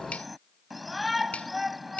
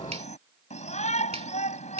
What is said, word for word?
(no speech)